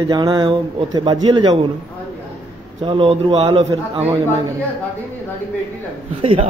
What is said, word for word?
जाना है उत्थे बाजी ले जाओ चलो उधरों आ लो फिर आवांगे मैं